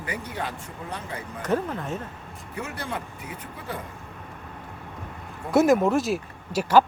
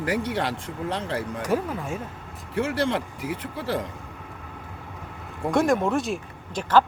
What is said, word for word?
냉기가 안 추울란가 이 말. 그런 건 아니라. 겨울 되면 되게 춥거든. 근데 모르지. 이제 갑